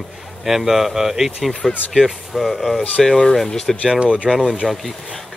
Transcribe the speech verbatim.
and uh, uh, eighteen foot skiff uh, uh, sailor and just a general adrenaline junkie.